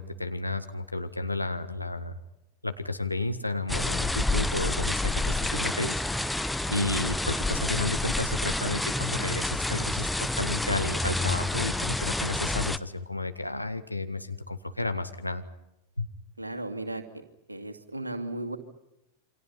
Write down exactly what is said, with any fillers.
te terminas como que bloqueando la, la, la aplicación de Instagram. Como de que, ay, que me siento con flojera más que nada. Claro, mira, que, que es una muy buena